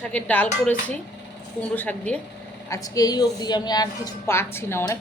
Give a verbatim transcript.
শাকের ডাল করেছি কুমড়ো শাক দিয়ে। আজকে এই অবধি আমি আর কিছু পাচ্ছি না, অনেক